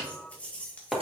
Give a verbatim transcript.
(no speech)